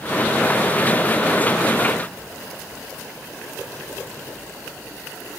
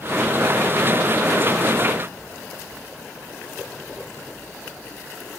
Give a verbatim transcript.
(no speech)